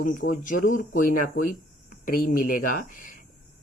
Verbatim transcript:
तुमको जरूर कोई ना कोई ट्री मिलेगा।